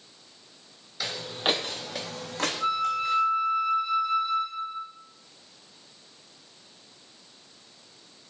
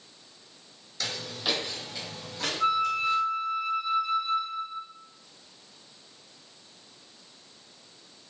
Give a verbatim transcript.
(no speech)